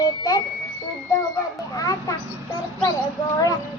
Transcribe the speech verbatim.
तर शुद्ध बने आता तर पर गोळा